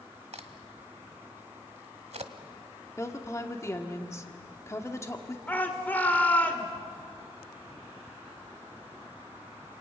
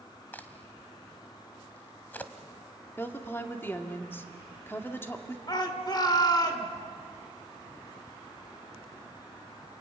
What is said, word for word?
Fill the pie with the onions. Cover the top with...